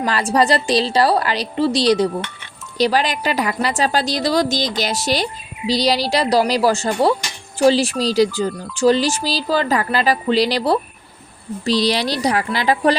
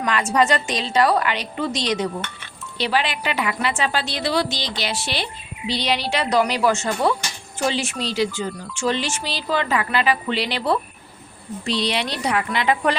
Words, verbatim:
মাছ ভাজার তেলটাও আর একটু দিয়ে দেব। এবার একটা ঢাকনা চাপা দিয়ে দেবো, দিয়ে গ্যাসে বিরিয়ানিটা দমে বসাবো চল্লিশ মিনিটের জন্য। চল্লিশ মিনিট পর ঢাকনাটা খুলে নেব। বিরিয়ানির ঢাকনাটা খোলা